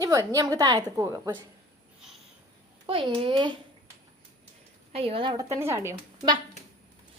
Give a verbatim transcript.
ഇപ്പൊ നമുക്ക് താഴത്തേക്ക് പോകാം. പോയി പോയേ. അയ്യോ അത് അവിടെ തന്നെ ചാടിയോ. ബാ